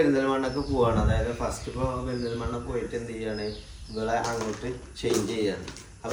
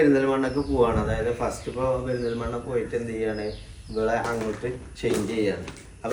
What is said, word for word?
പെരിന്തൽമണ്ണക്ക് പോവാണ്. അതായത് ഫസ്റ്റ് ഇപ്പോൾ പെരിന്തൽമണ്ണ പോയിട്ട് എന്ത് ചെയ്യാണ്, ഇവിടെ അങ്ങോട്ട് ചേഞ്ച് ചെയ്യാണ്.